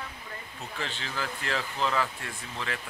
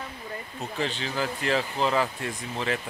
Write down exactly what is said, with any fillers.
Покажи на тия хора тези морета.